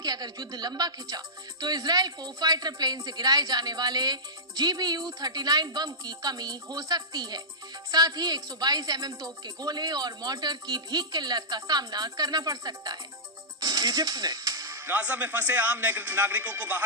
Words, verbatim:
कि अगर युद्ध लंबा खिंचा तो इजराइल को फाइटर प्लेन से गिराए जाने वाले G B you thirty nine बम की कमी हो सकती है। साथ ही एक सौ बाईस एम एम तोप के गोले और मोर्टर की भी किल्लत का सामना करना पड़ सकता है। इजिप्ट ने गाजा में फंसे आम नागरिकों को बाहर